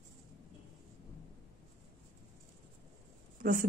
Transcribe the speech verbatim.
Burası